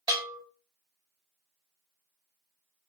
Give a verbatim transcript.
(no speech)